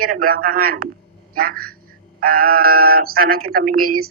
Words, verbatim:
belakangan ya uh, karena kita menjadi